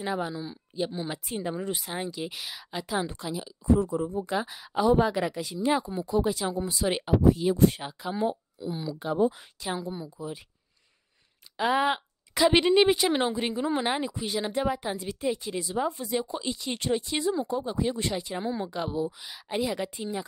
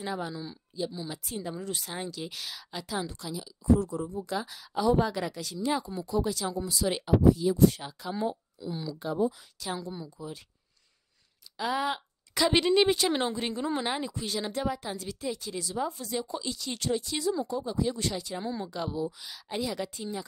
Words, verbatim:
n'abantu mu matsinda muri rusange atandukanye kuri urwo rubuga, aho bagaragaje imyaka umukobwa cyangwa umusore akwiye gushakamo umugabo cyangwa umugore. Kabiri n'ibice mirongo irindwi n'umunani ku ijana by'abatanze ibitekerezo bavuze ko icyiciro cyiza umukobwa akwiye gushakiramo umugabo ari hagati y'imyaka